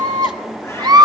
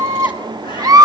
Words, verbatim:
(no speech)